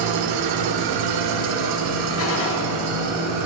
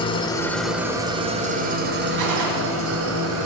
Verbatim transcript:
(no speech)